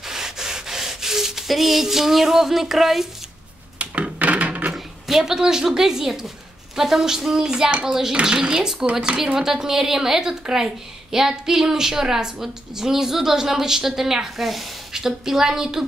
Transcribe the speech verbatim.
Третий неровный край. Я подложу газету, потому что нельзя положить железку. Вот теперь вот отмеряем этот край и отпилим еще раз. Вот внизу должно быть что-то мягкое, чтобы пила не тупила.